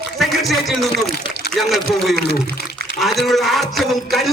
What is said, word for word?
സെക്രട്ടേറിയറ്റിൽ നിന്നും ഞങ്ങൾ പോവുകയുള്ളൂ. അതിനുള്ള ആർജവും കരുതും